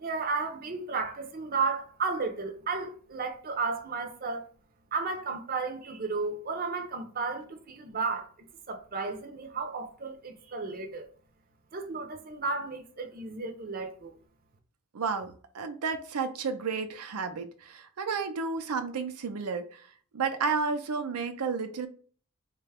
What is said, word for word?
Yeah, I have been practicing that a little. I like to ask myself, am I comparing to grow or am I comparing to feel bad? It's surprisingly how often it's the latter. Just noticing that makes it easier to let go. Wow, uh, that's such a great habit. And I do something similar, but I also make a little